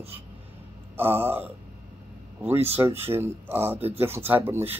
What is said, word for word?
uh, researching uh, the different type of machines.